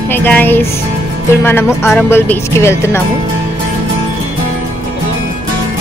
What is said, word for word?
Hey guys, ఇప్పుడు మనము ఆరంబోల్ బీచ్కి వెళ్తున్నాము.